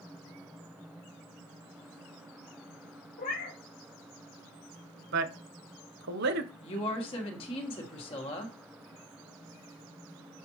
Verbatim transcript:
But political. You are seventeen, said Priscilla.